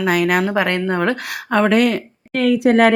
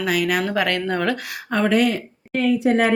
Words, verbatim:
നയന എന്ന് പറയുന്നവൾ അവിടെ എല്ലാവരെയും